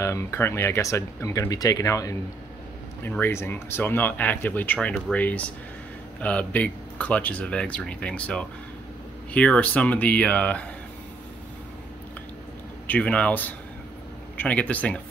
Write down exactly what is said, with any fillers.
Um, currently, I guess I, I'm going to be taking out in, in raising, so I'm not actively trying to raise uh, big clutches of eggs or anything. So here are some of the uh, juveniles. I'm trying to get this thing to